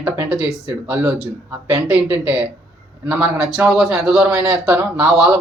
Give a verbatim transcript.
పెంట పెంట చేసేసాడు అల్లు అర్జున్. ఆ పెంట ఏంటంటే మనకు నచ్చిన వాళ్ళ కోసం ఎంత దూరం అయినా ఎత్తాను, నా వాళ్ళ